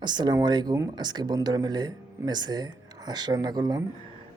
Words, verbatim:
আসসালামু আলাইকুম। আজকে বন্ধুরা মিলে মেসে হাঁস রান্না করলাম।